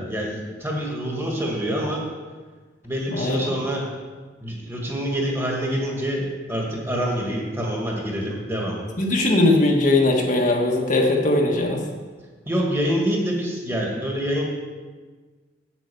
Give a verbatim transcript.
Yani tabii ruhunu sömürüyor ama belli bir süre sonra rutinini gelip haline gelince artık aram gibi tamam hadi girelim devam. Siz düşündünüz mü hiç yayın açmayı abi? T F T oynayacağınız. Yok yayın değil de biz yani böyle yayın